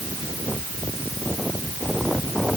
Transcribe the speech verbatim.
(no speech)